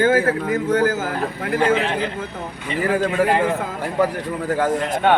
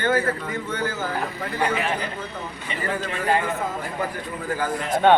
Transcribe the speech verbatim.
ఏమైతే నీళ్ళు పోయలేవా బండి నీళ్ళు పోతాం నేనైతే టైం పాస్ చేసుకోవడం అయితే కాదు.